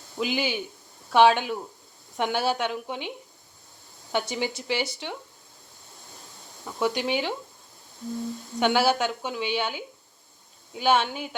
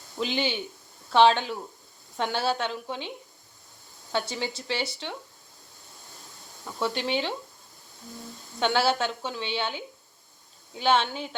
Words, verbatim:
ఉల్లి కాడలు సన్నగా తరుముకొని, పచ్చిమిర్చి పేస్టు, కొత్తిమీర సన్నగా తరుక్కొని వేయాలి. ఇలా అన్నీ